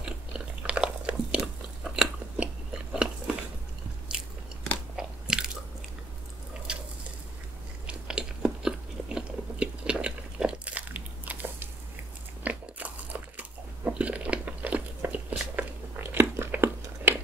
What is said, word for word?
(no speech)